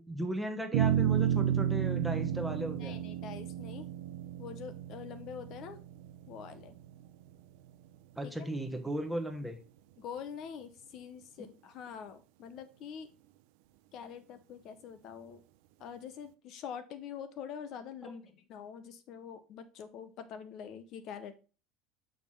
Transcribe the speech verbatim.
Julienne cut या फिर वो जो छोटे छोटे डाइस्ड वाले होते नहीं हैं? नहीं, डाइस नहीं, वो जो अ, लंबे होते हैं ना, वो वाले। ठीक अच्छा है। ठीक है, गोल गोल लंबे। गोल नहीं, सी से, हाँ मतलब कि कैरेट आपको कैसे बताऊँ, अ, जैसे शॉर्ट भी हो थोड़े और ज्यादा लंबे भी ना हो, जिसमें वो बच्चों को पता भी नहीं लगे कि ये कैरेट।